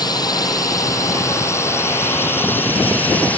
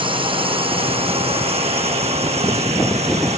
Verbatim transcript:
(no speech)